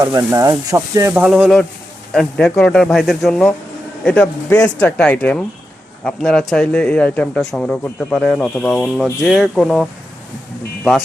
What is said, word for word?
পারবেন না। সবচেয়ে ভালো হলো ডেকোরেটর ভাইদের জন্য এটা বেস্ট একটা আইটেম। আপনারা চাইলে এই আইটেমটা সংগ্রহ করতে পারেন, অথবা অন্য যে কোনো বাস